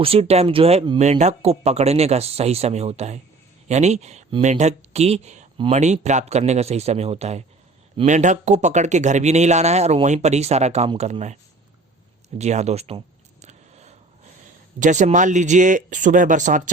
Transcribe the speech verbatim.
उसी टाइम जो है मेंढक को पकड़ने का सही समय होता है, यानी मेंढक की मणि प्राप्त करने का सही समय होता है। मेंढक को पकड़ के घर भी नहीं लाना है और वहीं पर ही सारा काम करना है। जी हाँ दोस्तों, जैसे मान लीजिए सुबह बरसात